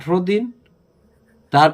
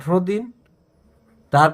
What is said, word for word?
আঠারো দিন, তার